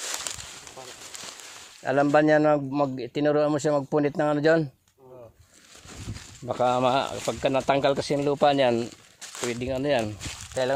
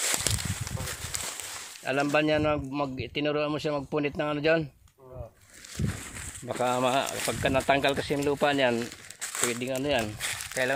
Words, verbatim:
Alam ba niya na mag, tinuruan mo siya magpunit ng ano dyan? Oo. Baka ma, pagka natanggal kasi yung lupa niyan, pwedeng ano yan.